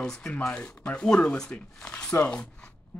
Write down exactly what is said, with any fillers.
in my my order listing. So